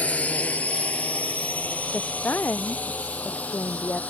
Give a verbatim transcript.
The sun, explained Yeti.